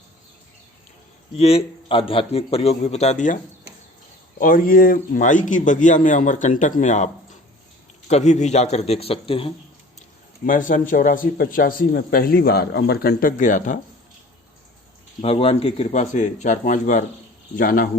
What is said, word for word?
ये आध्यात्मिक प्रयोग भी बता दिया। और ये माई की बगिया में अमरकंटक में आप कभी भी जाकर देख सकते हैं। मैं सन चौरासी पचासी में पहली बार अमरकंटक गया था। भगवान की कृपा से चार पांच बार जाना हुआ।